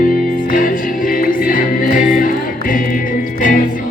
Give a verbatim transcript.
(no speech)